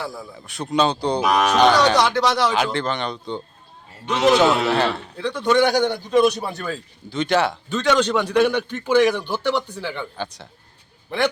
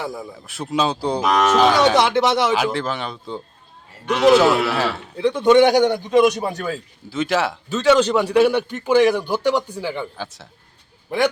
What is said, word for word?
না না শুকনা হতো, শুকনা হতো, হাড়ি ভাঙা হতো, হাড়ি ভাঙা হতো, দুর্বল হতো। হ্যাঁ, এটা তো ধরে রাখা যায় না। দুটো রশি বানছি ভাই, দুইটা দুইটা রশি বানছি, দেখেন না পিক পড়ে গেছে, ধরতে পারতেছি না কারণ। আচ্ছা, মানে